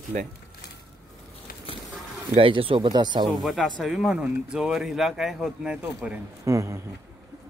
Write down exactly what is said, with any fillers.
गायच्या सोबत असावं सोबत असावी म्हणून, जोवर हिला काय होत नाही तोपर्यंत.